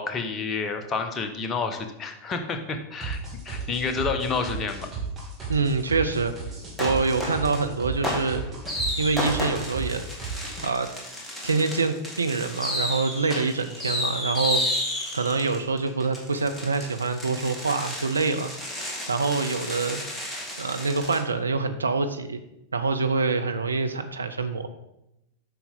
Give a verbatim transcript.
可以防止医闹事件。你应该知道医闹事件吧？嗯，确实，我有看到很多，就是因为医生有时候也啊、呃、天天见病人嘛，然后累了一整天嘛，然后可能有时候就不太不太不太喜欢多说话，就累了，然后有的呃那个患者呢又很着急，然后就会很容易产产生模。